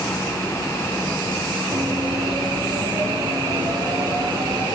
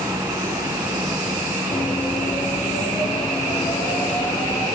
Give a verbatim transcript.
(no speech)